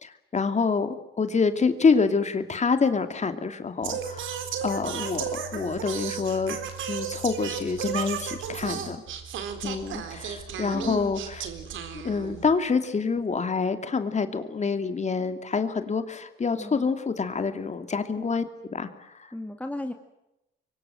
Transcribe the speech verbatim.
然后我记得这这个就是他在那儿看的时候，呃，我我等于说，嗯，凑过去跟他一起看的。Santa嗯，Claus is 然 coming 后，to 嗯，town. 当时其实我还看不太懂那里面它有很多比较错综嗯。复杂的这种家庭关系吧。嗯，我刚才还想